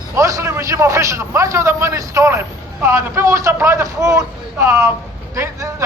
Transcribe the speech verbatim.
Mostly regime officials. Much of the money is stolen. Uh, the people who supply the food, uh, they, they